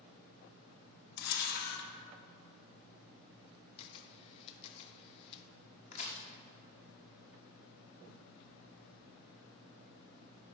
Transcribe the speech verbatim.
(no speech)